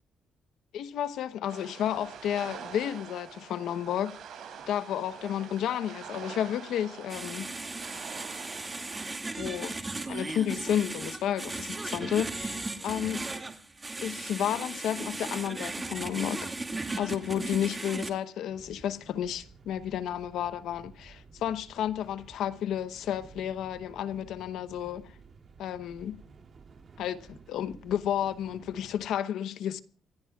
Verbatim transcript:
Ich war surfen also, ich war auf der wilden Seite von Lombok, da, wo auch der Mondrian ist. Also, ich war wirklich, ähm wo alle Touris sind und das war halt auch das Interessante. Ähm, ich war dann surfen auf der anderen Seite von Lombok, also, wo die nicht wilde Seite ist. Ich weiß grad nicht mehr, wie der Name war. Da waren es war 'n Strand, da waren total viele Surflehrer, die haben alle miteinander so, ähm, halt, um geworben und wirklich total viel unterschiedliches